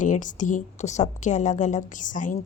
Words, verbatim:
plates थी तो सबके अलग अलग डिज़ाइन